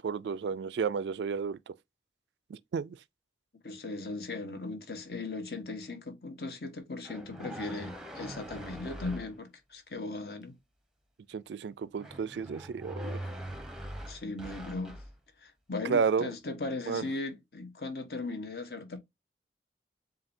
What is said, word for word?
por dos años. Y además yo soy adulto. Que ustedes ancianos, no mentiras. El ochenta y cinco punto siete por ciento prefiere esa también. Yo también, porque pues qué bobada, ¿no? ochenta y cinco punto siete, sí, obvio. Sí, muy bro. Bueno, Claro. entonces, ¿te parece Bueno, si cuando termine de hacer